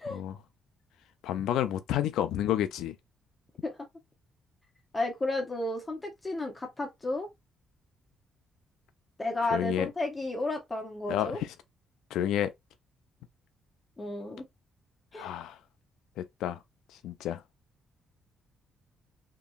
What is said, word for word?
어, 반박을 못하니까 없는 거겠지. 아니, 그래도 선택지는 같았죠? 내가 내 조용히 해. 선택이 옳았다는 야, 거죠? 조용히 해. 음, 하, 됐다. 진짜.